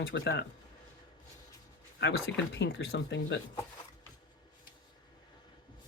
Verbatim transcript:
with that. I was thinking pink or something, but